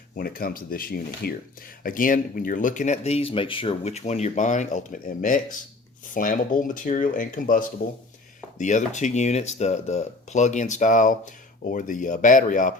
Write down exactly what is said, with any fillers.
when it comes to this unit here. Again, when you're looking at these, make sure which one you're buying. Ultimate M X, flammable material and combustible. The other two units, the, the plug-in style or the uh, battery operated,